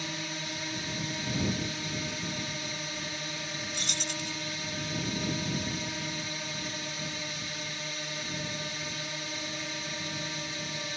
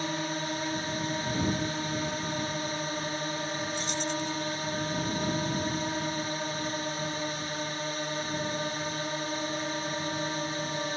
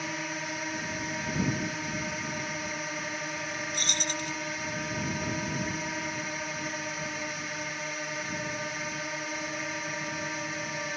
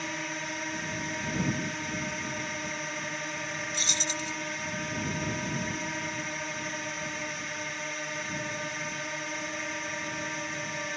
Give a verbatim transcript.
(no speech)